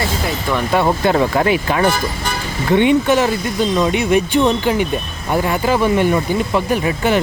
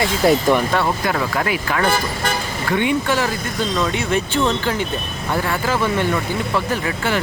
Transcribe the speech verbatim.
ಹಸಿತಾ ಇತ್ತು ಅಂತ ಹೋಗ್ತಾ ಇರ್ಬೇಕಾದ್ರೆ ಇದು ಕಾಣಿಸ್ತು. ಗ್ರೀನ್ ಕಲರ್ ಇದ್ದಿದ್ದನ್ನು ನೋಡಿ ವೆಜ್ಜು ಅಂದ್ಕೊಂಡಿದ್ದೆ, ಆದರೆ ಹತ್ರ ಬಂದಮೇಲೆ ನೋಡ್ತೀನಿ ಪಕ್ಕದಲ್ಲಿ ರೆಡ್ ಕಲರ್